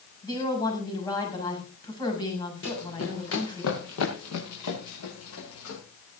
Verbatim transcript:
The Earl wanted me to ride, but I prefer being on foot when I know the country.